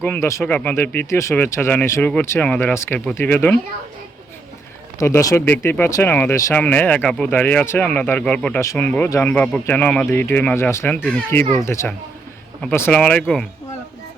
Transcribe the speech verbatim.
কম দর্শক আপনাদের প্রীতীয় শুভেচ্ছা জানিয়ে শুরু করছি আমাদের আজকের প্রতিবেদন। তো দর্শক দেখতেই পাচ্ছেন আমাদের সামনে এক আপু দাঁড়িয়ে আছে, আমরা তার গল্পটা শুনবো, জানবো আপু কেন আমাদের ইউটিউবের মাঝে আসলেন, তিনি কি বলতে চান। আপু আসসালামু আলাইকুম।